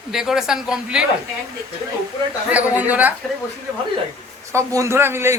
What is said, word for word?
Decoration complete. দেখো বন্ধুরা, সব বন্ধুরা মিলে